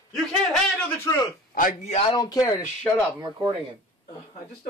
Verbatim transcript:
You can't handle the truth! I, I don't care. Just shut up. I'm recording it. Uh, I just don't...